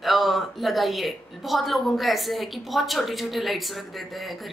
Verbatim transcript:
लगाइए। बहुत लोगों का ऐसे है कि बहुत छोटे छोटे लाइट्स रख देते हैं घर